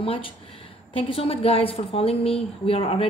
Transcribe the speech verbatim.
much. Thank you so much guys for following me. We are already